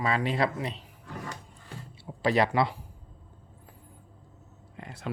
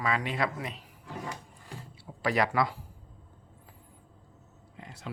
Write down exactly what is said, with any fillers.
ประมาณนี้ครับนี่ประหยัดเนาะ